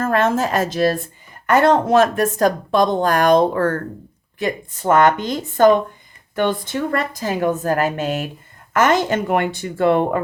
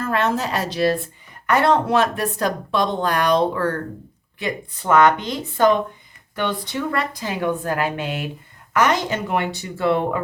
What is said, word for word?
around the edges. I don't want this to bubble out or get sloppy. So those two rectangles that I made, I am going to go